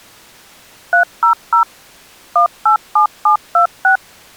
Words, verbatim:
(no speech)